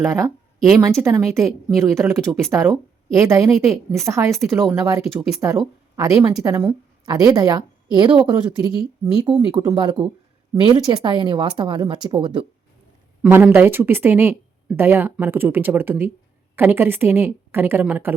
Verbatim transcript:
లారా, ఏ మంచితనమైతే మీరు ఇతరులకి చూపిస్తారో, ఏ దయనైతే నిస్సహాయ స్థితిలో ఉన్నవారికి చూపిస్తారో, అదే మంచితనము, అదే దయ ఏదో ఒకరోజు తిరిగి మీకు మీ కుటుంబాలకు మేలు చేస్తాయనే వాస్తవాలు మర్చిపోవద్దు. మనం దయ చూపిస్తేనే దయ మనకు చూపించబడుతుంది. కనికరిస్తేనే కనికరం మనకు కలుగుతుంది.